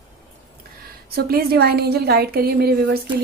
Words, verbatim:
So please divine angel guide करिए मेरे viewers के लिए।